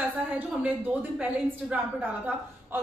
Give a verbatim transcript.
ऐसा है जो हमने दो दिन पहले इंस्टाग्राम पे डाला था और